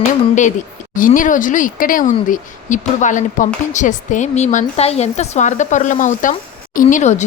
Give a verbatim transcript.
ఉండేది. ఇన్ని రోజులు ఇక్కడే ఉంది. ఇప్పుడు వాళ్ళని పంపించేస్తే మేమంతా ఎంత స్వార్థపరులం అవుతాం. ఇన్ని రోజులు